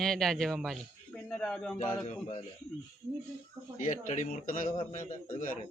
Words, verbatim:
രാജവെമ്പാല പിന്നെ രാജവെമ്പാല ഈ എട്ടടി മുറുക്കെന്നൊക്കെ പറഞ്ഞത് അത് വേറെ